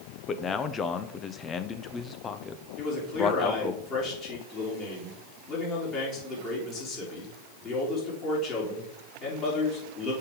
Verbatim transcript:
But now John put his hand into his pocket. He was a clear-eyed, fresh-cheeked little maiden, living on the banks of the great Mississippi, the oldest of four children, and mother's little